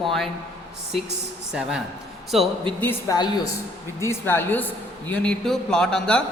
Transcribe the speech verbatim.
point six seven. So with these values, with these values you need to plot on the